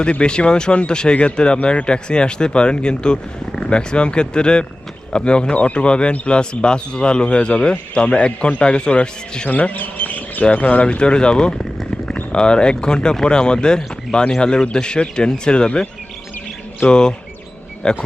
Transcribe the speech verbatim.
যদি বেশি মানুষ হন তো সেই ক্ষেত্রে আপনারা একটা ট্যাক্সি নিয়ে আসতে পারেন, কিন্তু ম্যাক্সিমাম ক্ষেত্রে আপনি ওখানে অটো পাবেন প্লাস বাসও চালু হয়ে যাবে। তো আমরা এক ঘন্টা আগে চলে আসছি স্টেশনে, তো এখন আমরা ভিতরে যাব, আর এক ঘন্টা পরে আমাদের বানিহালের উদ্দেশ্যে ট্রেন ছেড়ে যাবে। তো